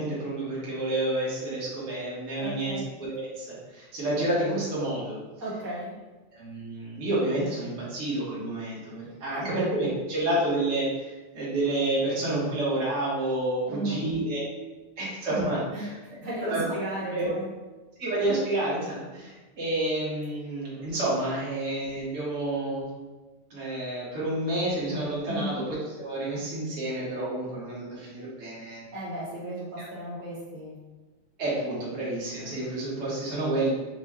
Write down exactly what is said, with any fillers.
proprio perché voleva essere scoper nella mia Okay. insicurezza. Se la girata in questo modo. Okay. Ehm, io ovviamente sono impazzito quel momento, perché a anche Sì. perché mi ha cancellato delle ehm, delle persone con cui lavoravo, Mh-mh. cugine, e insomma è Vaglielo stata spiegare poi. sì, vaglielo spiegare, esatto. Ehm, insomma, ehm, abbiamo ehm, per un mese mi sono allontanato, Mh-mh. poi ci siamo rimessi insieme, però comunque non è andata a finire bene. Eh beh, se i presupposti erano questi. Eh, punto, bravissima. Se i presupposti sono quelli